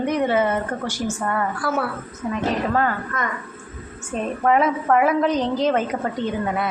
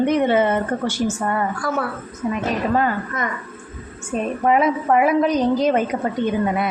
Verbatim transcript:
வந்து இதில் இருக்க கொஷின்ஸா? ஆமாம். சரி, நான் கேட்குமா? ஆ சரி. பழ பழங்கள் எங்கே வைக்கப்பட்டு இருந்தன?